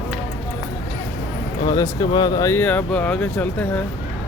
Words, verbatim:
और इसके बाद आइए अब आगे चलते हैं